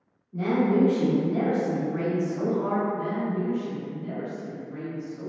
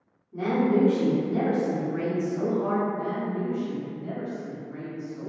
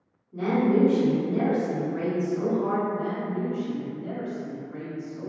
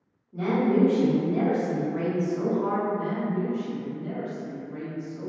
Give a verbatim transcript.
Nan knew she had never seen it rain so hard. Nan knew she had never seen it rain so